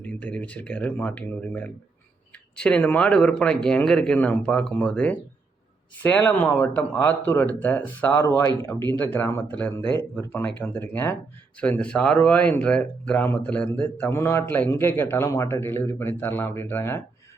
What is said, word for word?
அப்படின்னு தெரிவிச்சிருக்காரு மாட்டின் உரிமையாளர். சரி, இந்த மாடு விற்பனைக்கு எங்கே இருக்குதுன்னு நம்ம பார்க்கும்போது சேலம் மாவட்டம் ஆத்தூர் அடுத்த சார்வாய் அப்படின்ற கிராமத்திலேருந்து விற்பனைக்கு வந்துருங்க. ஸோ இந்த சார்வாய் என்ற கிராமத்திலேருந்து தமிழ்நாட்டில் எங்கே கேட்டாலும் மாட்டை டெலிவரி பண்ணி தரலாம் அப்படின்றாங்க.